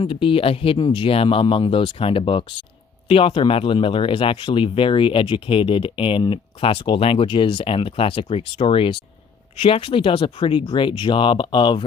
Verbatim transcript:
to be a hidden gem among those kind of books. The author, Madeline Miller, is actually very educated in classical languages and the classic Greek stories. She actually does a pretty great job of